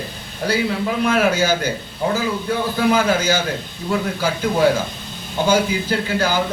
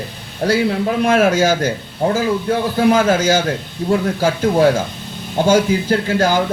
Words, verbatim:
അല്ലെങ്കിൽ മെമ്പർമാരറിയാതെ അവിടെയുള്ള ഉദ്യോഗസ്ഥന്മാരറിയാതെ ഇവിടുന്ന് കട്ടുപോയതാണ്. അപ്പോൾ അത് തിരിച്ചെടുക്കേണ്ട ആളുകൾ